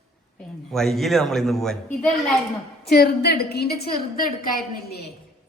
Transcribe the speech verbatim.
വൈകിയില്ലേ നമ്മൾ ഇന്ന് പോവാൻ. ഇതല്ലായിരുന്നു ചെറുതെടുക്ക്, ഇതിന്റെ ചെറുതെടുക്കായിരുന്നില്ലേ?